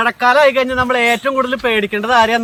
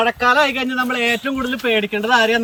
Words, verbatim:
മഴക്കാലമായി കഴിഞ്ഞാൽ നമ്മൾ ഏറ്റവും കൂടുതൽ പേടിക്കേണ്ടത് ആരെയാണ്?